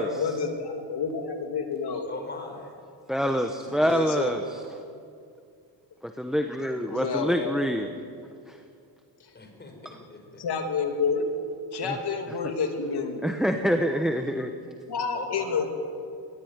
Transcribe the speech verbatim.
Fellas, fellas. What's the lick read? What's the lick read? Chapter and word. Chapter and word that you do. How in the